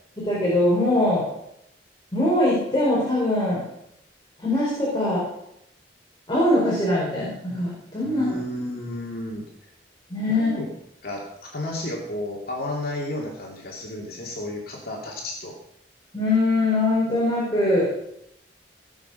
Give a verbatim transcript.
だけどもうもう行っても多分話とか合うのかしらみたいな、なんかどんな、うーんね、なんか話がこう合わないような感じがするんですね、そういう方たちと。うーんなんとなく